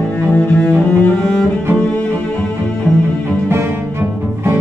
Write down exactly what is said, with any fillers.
(no speech)